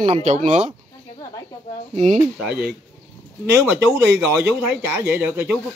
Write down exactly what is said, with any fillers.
năm chục nữa. Ừ. Tại vì nếu mà chú đi rồi chú thấy trả vậy được thì chú